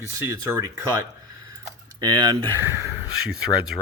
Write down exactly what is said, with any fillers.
You can see it's already cut, and she threads right